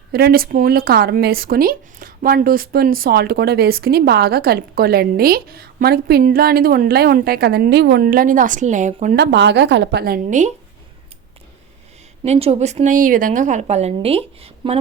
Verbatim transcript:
రెండు స్పూన్లు కారం వేసుకుని వన్ టూ స్పూన్ సాల్ట్ కూడా వేసుకుని బాగా కలుపుకోవాలండి. మనకి పిండిలో అనేది ఉండలే ఉంటాయి కదండి, ఉండలు అనేది అసలు లేకుండా బాగా కలపాలండి. నేను చూపిస్తున్న ఈ విధంగా కలపాలండి. మనం